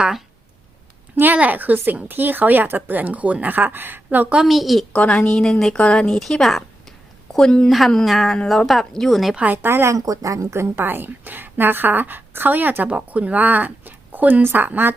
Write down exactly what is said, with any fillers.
เนี่ยแหละคือสิ่งที่เขาอยากจะเตือนคุณนะคะแล้วก็มีอีกกรณีหนึ่งในกรณีที่แบบคุณทำงานแล้วแบบอยู่ในภายใต้แรงกดดันเกินไปนะคะเขาอยากจะบอกคุณว่าคุณสามารถ